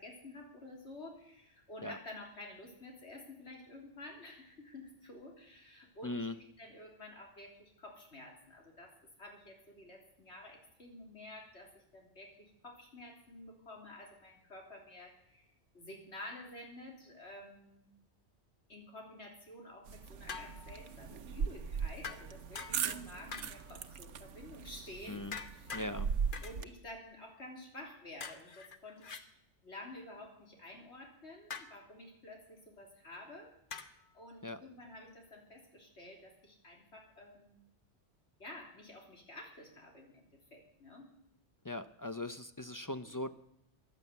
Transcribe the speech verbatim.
vergessen habe oder so und ja. habe dann auch keine Lust mehr zu essen vielleicht irgendwann. so. Und mhm. ich kriege dann irgendwann auch wirklich Kopfschmerzen. Also das, das habe ich jetzt so die letzten Jahre extrem gemerkt, dass ich dann wirklich Kopfschmerzen bekomme, also mein Körper mir Signale sendet, ähm, in Kombination auch mit so einer ganz seltsamen Übelkeit, also dass wirklich der Magen und der Kopf so in Verbindung stehen. Ja. Und ich dann auch ganz schwach werde. Und das konnte ich lange überhaupt nicht einordnen, warum ich plötzlich sowas habe. Und ja. irgendwann habe ich das dann festgestellt, dass ich einfach ähm, ja, nicht auf mich geachtet habe im Endeffekt. Ne? Ja, also ist es, ist es schon so,